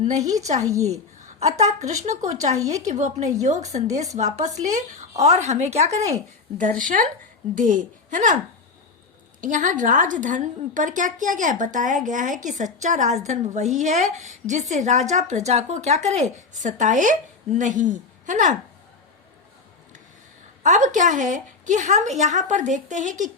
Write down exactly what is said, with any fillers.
नहीं चाहिए। अतः कृष्ण को चाहिए कि वो अपने योग संदेश वापस ले और हमें क्या करें, दर्शन दे, है ना। यहाँ राजधन पर क्या किया गया है, बताया गया है कि सच्चा राजधर्म वही है जिससे राजा प्रजा को क्या करे, सताए नहीं, है ना। अब क्या है कि हम यहाँ पर देखते हैं कि